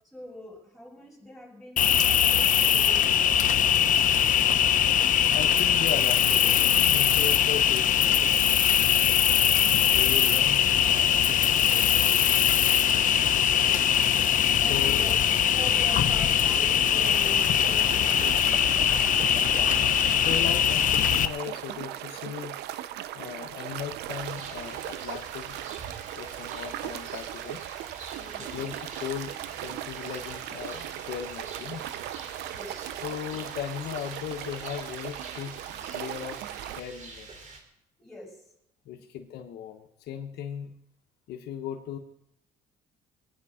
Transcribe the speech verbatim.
So how much they have been affected because of this? I think they are actually in case of education, they will learn uh, different technologies So so let's talk about this. So what do you say? yeah so like uh, thinking about it especially uh, animals can uh, lasting just one more time pass away it will cold sensibilizing uh, their machines so the animal outdoors they have very thick layer of hair in them Yes. which keep them warm same thing if you go to